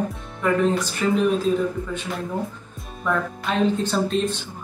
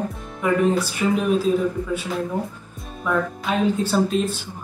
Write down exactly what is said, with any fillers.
You are doing extremely with your preparation, I know, but I will keep some tips